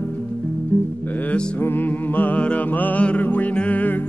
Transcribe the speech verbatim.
Es un mar amargo y negro